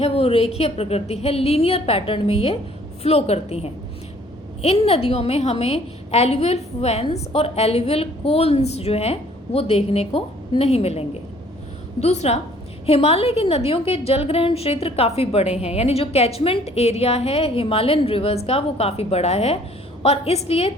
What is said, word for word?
है वो रेखीय प्रकृति है, लीनियर पैटर्न में ये फ्लो करती हैं। इन नदियों में हमें एलुवियल फ्लुएंस और एलुवियल कोन्स जो हैं वो देखने को नहीं मिलेंगे। दूसरा, हिमालय की नदियों के जलग्रहण क्षेत्र काफ़ी बड़े हैं, यानी जो कैचमेंट एरिया है हिमालयन रिवर्स का वो काफ़ी बड़ा है और इसलिए